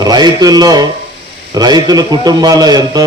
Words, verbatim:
రైతుల్లో రైతుల కుటుంబాల ఎంతో